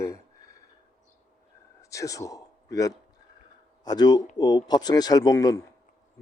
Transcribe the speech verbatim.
채소, 우리가 아주 어, 밥상에 잘 먹는